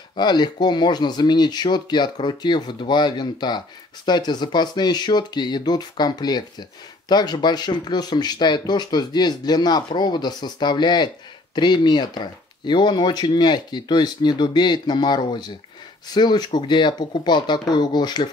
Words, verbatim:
А легко можно заменить щетки, открутив два винта. Кстати, запасные щетки идут в комплекте. Также большим плюсом считаю то, что здесь длина провода составляет три метра. И он очень мягкий, то есть не дубеет на морозе. Ссылочку, где я покупал такой углошлифовальный